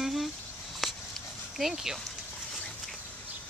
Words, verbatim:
Mm-hmm. Thank you.